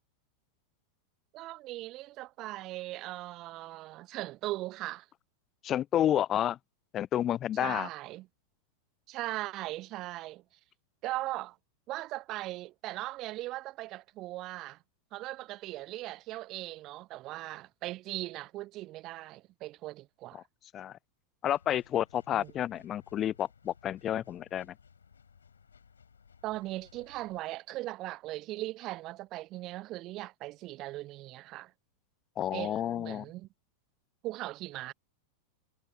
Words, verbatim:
รอบนี้ลี่จะไปเอ่อเฉินตูค่ะเฉิงตูเหรอเฉิงตูเมืองแพนใชด้า่ใช่ใช่ก็ว่าจะไปแต่รอบเนี้ยลี่ว่าจะไปกับทัวร์เพราะโดยปกติอะลี่อะเที่ยวเองเนาะแต่ว่าไปจีนอะพูดจีนไม่ได้ไปทัวร์ดีกว่าอ๋อใช่เอาแล้วไปทัวร์เขาพาไปเที่ยวไหนมั่งคุณรีบอกบอกแผนเที่ยวให้ผมหน่อยได้ไหมตอนนี้ที่แพลนไว้อะคือหลักๆเลยที่ลี่แพลนว่าจะไปที่เนี้ยก็คือลี่อยากไปสีดารุณีอะค่ะอ๋อเป็นเหมือนภูเขาหิมะ